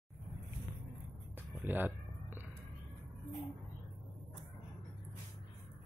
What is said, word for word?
Lihat